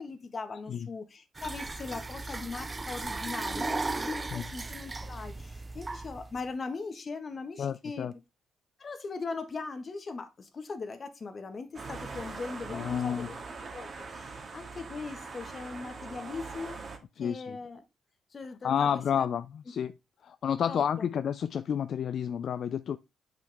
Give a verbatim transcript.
litigavano Mh. su chi avesse la cosa di marca originale, "No, così tu non ce l'hai". E io dicevo ma erano amici, eh, erano amici Certo, che certo. però si vedevano piangere. Dicevo: "Ma scusate ragazzi, ma veramente state piangendo perché usate Ah. queste cose?" Anche questo, c'è un materialismo Sì, sì. che cioè da da Ah, questa brava, sì. Ho notato anche che troppo. adesso c'è più materialismo, brava, hai detto